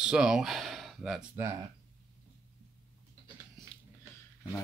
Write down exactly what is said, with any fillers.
So that's that.